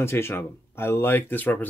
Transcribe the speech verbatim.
representation of them. I like this representation.